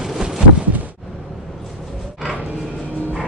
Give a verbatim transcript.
(no speech)